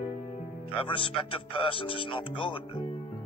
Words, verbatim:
To have respect of persons is not good.